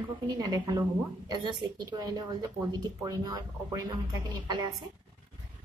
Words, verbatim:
অংশখিনি নেদেখালেও হ'ব জাস্ট লিখি থৈ আহিলে হ'ল যে পজিটিভ পৰিমেয় অপৰিমেয় সংখ্যাখিনি এফালে আছে